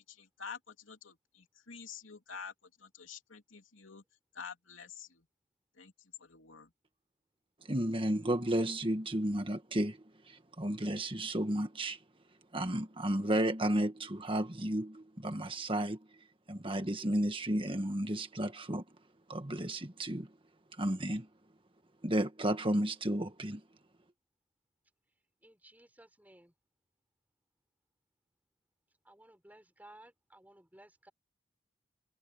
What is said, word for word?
preaching. God continue to increase you. God continue to strengthen you. God bless you. Thank you for the word. Amen. God bless you too, Mother K. God bless you so much. I'm I'm very honored to have you by my side and by this ministry and on this platform. God bless you too. Amen. The platform is still open. In Jesus' name, I want to bless God. I want to bless God.